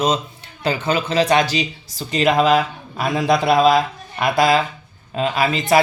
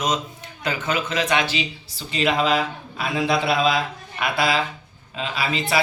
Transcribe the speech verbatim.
तर खरोखरच आजी सुखी राहावा, आनंदात राहावा. आता आम्ही चा